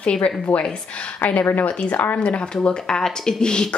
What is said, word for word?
favorite voice. I never know what these are. I'm gonna have to look at the